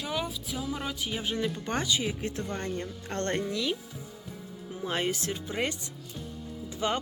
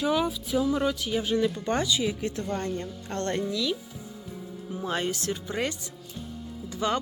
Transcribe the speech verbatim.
Що в цьому році я вже не побачу, як квітування, але ні, маю сюрприз. Два